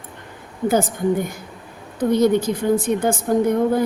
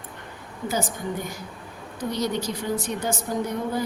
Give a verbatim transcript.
दस फंदे। तो ये देखिए फ्रेंड्स, ये दस फंदे हो गए